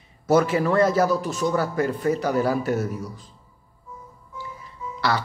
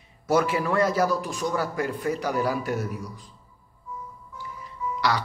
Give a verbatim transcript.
porque no he hallado tus obras perfectas delante de Dios.